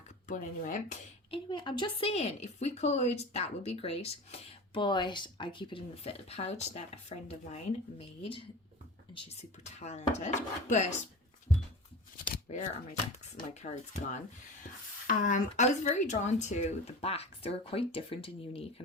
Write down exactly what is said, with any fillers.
But anyway, anyway, I'm just saying, if we could, that would be great. But I keep it in this little pouch that a friend of mine made, and she's super talented. But where are my decks? My cards gone. Um, I was very drawn to the backs. They were quite different and unique.